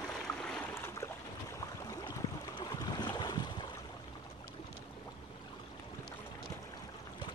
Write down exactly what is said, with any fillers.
(no speech)